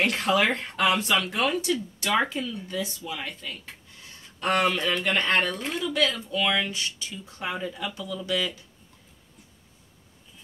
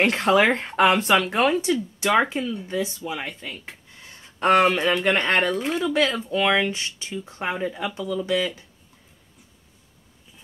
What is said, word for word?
in color. Um, so I'm going to darken this one, I think. Um, and I'm going to add a little bit of orange to cloud it up a little bit.